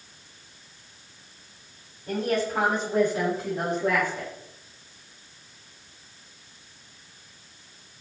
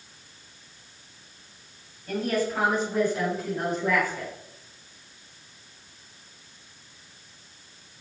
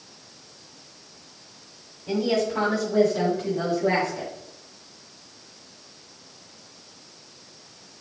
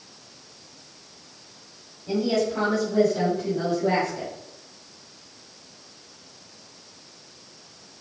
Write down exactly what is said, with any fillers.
And he has promised wisdom to those who ask it.